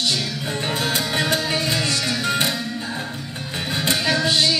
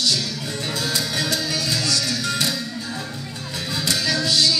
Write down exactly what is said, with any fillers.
She